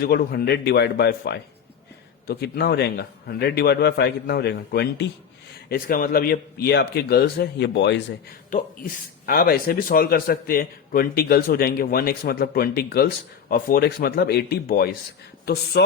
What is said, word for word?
Equal two hundred divide by five, तो कितना हो जाएगा हंड्रेड डिवाइड बाय फाइव कितना हो जाएगा ट्वेंटी। इसका मतलब ये ये आपके गर्ल्स है, ये बॉयज है। तो इस आप ऐसे भी सॉल्व कर सकते हैं, ट्वेंटी गर्ल्स हो जाएंगे, वन एक्स मतलब ट्वेंटी गर्ल्स और फोर एक्स मतलब एटी बॉयज। तो